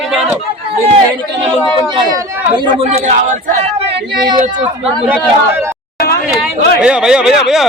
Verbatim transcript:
దేనికైనా ముందుకుంటారు, మీరు ముందుకు రావాలి సార్. ఈ వీడియో చూసి మీరు ముందుకు రావాలి. భయ్యా భయ్యా భయ్యా భయ్యా